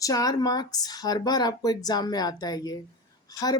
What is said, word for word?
चार मार्क्स हर बार आपको एग्ज़ाम में आता है ये, हर